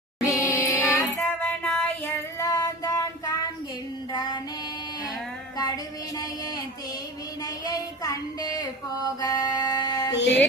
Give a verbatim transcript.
காத்தவனாய் எல்லாம் தான் காண்கின்றானே, கடுவினையே தீவினையை கண்டு போக